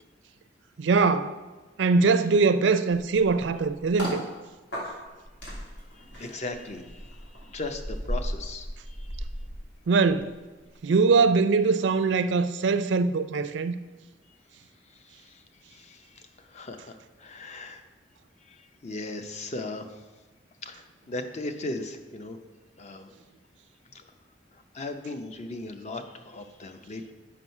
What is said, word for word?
Yeah, and just do your best and see what happens, isn't it? Exactly. Trust the process. Well, you are beginning to sound like a self help book, my friend. Yes, uh, that it is, you know. Um, I have been reading a lot of them lately.